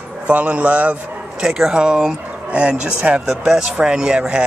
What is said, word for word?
fall in love, take her home, and just have the best friend you ever had.